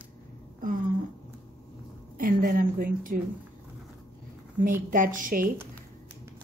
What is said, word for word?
uh, and then I'm going to make that shape